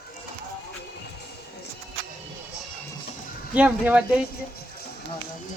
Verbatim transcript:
કેમ રેવા દે છે